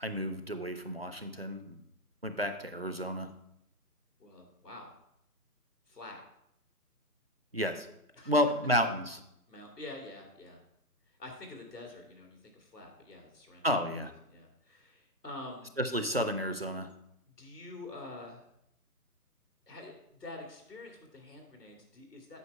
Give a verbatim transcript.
I moved away from Washington, went back to Arizona. Well, wow. Flat. Yes. Well, mountains. Mount. Yeah, yeah, yeah. I think of the desert, you know, when you think of flat, but yeah, it's surrounded Oh, by yeah. mountains. Yeah. Um, Especially southern Arizona. do you uh, had that experience with the hand grenades? Do, is that